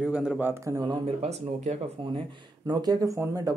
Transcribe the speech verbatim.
Video के अंदर बात करने वाला हूँ। मेरे पास नोकिया का फ़ोन है। नोकिया के फ़ोन में